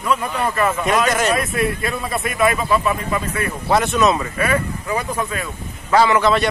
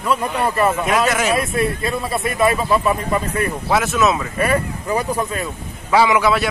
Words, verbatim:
No, no tengo casa. ¿Tiene el terreno? Ahí sí, quiero una casita ahí para pa, pa, pa mis hijos. ¿Cuál es su nombre? ¿Eh? Roberto Salcedo. Vámonos, caballero.